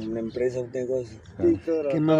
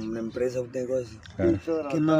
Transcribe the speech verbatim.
Una empresa, un negocio. Claro.